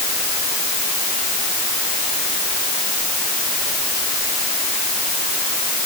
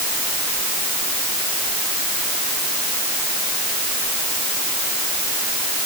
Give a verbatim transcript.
(no speech)